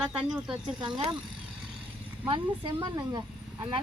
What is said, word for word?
தண்ணி விட்டு வச்சுருக்காங்க. மண் செம்மண்ணுங்க, அதனால